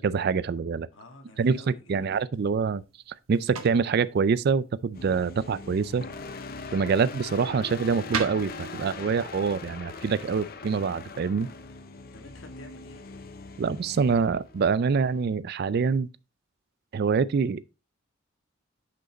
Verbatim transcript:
كذا حاجة خلّي بالك، آه، أنت جميل أوي. نِفْسك يعني عارف اللي هو نِفْسك تعمل حاجة كويسة وتاخد دفعة كويسة في مجالات بصراحة أنا شايف إن هي مطلوبة أوي، فهتبقى هواية حوار يعني هتفيدك أوي فيما بعد فاهمني؟ طب أنت بتعمل إيه؟ لأ بُص أنا بأمانة يعني حاليًا هواياتي